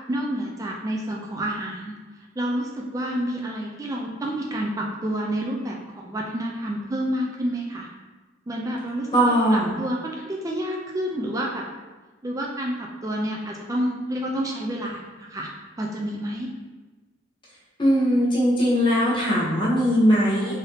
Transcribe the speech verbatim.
นอกเหนือจากในส่วนของอาหารเรารู้สึกว่ามีอะไรที่เราต้องมีการปรับตัวในรูปแบบของวัฒนธรรมเพิ่มมากขึ้นไหมคะเหมือนแบบเรารู้สึกก็ว่าปรับตัวค่อนข้างที่จะยากขึ้นหรือว่าแบบหรือว่าการปรับตัวเนี่ยอาจจะต้องเรียกว่าต้องใช้เวลาอะค่ะพอจะมีไหมอืมจริงๆแล้วถามว่ามีไหม